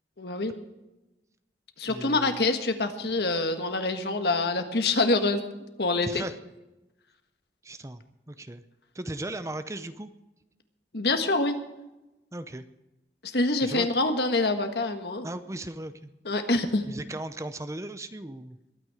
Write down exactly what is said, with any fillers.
Bah oui. Surtout Et Marrakech, je suis partie euh, dans la région la, la plus chaleureuse pour l'été. putain, ok. Toi, t'es déjà allé à Marrakech du coup? Bien sûr, oui. Ah, ok. Je t'ai dit, j'ai Il fait fait une pas. randonnée là-bas carrément, Ah, hein. oui, c'est vrai, ok. Ouais. Il faisait quarante, quarante-cinq degrés aussi ou?